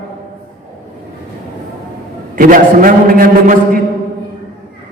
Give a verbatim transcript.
tidak senang dengan di masjid,